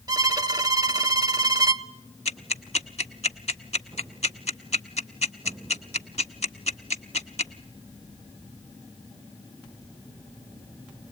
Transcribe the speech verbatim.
(no speech)